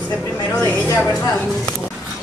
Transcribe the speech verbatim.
Este primero de ella, ¿verdad?